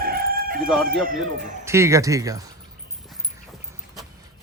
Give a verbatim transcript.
ਜਗਾੜ ਜਿਹਾ ਫੇਲ ਹੋ ਗਿਆ। ਠੀਕ ਆ ਠੀਕ ਆ।